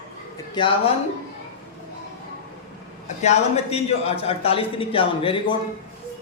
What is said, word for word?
इक्यावन, इक्यावन में तीन जो, अच्छा अड़तालीस तीन इक्यावन, वेरी गुड।